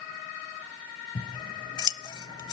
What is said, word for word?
(no speech)